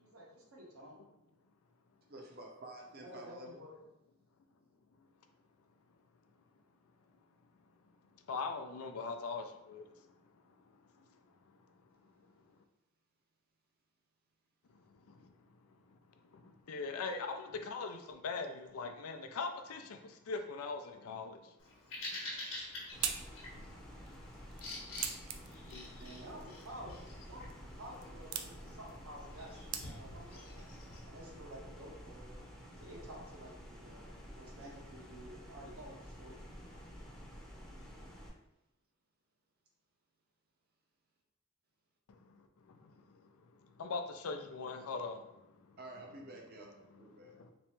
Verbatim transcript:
It's like, it's pretty tall. Like she's about five ten, five eleven. Oh, I don't remember how tall she was. Yeah, hey, I went to college with some baddies. Like, man, the competition was stiff when I was in college. I'm about to show you one. Hold on. All right, I'll be back, y'all.